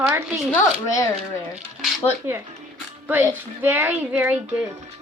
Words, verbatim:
hard thing. It's not rare, rare, but yeah, but it's very, very good.